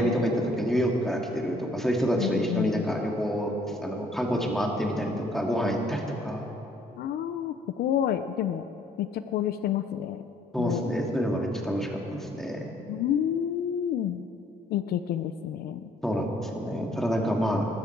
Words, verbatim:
認めた時はニューヨークから来てるとか、そういう人たちと一緒になんか旅行、あの、観光地回ってみたりとか、ご飯行ったりとか、ああ、すごい。でも、めっちゃ交流してますね。そうですね。そういうのがめっちゃ楽しかったですね。うーん。いい経験ですね。そうなんですよね。ただなんかまあ、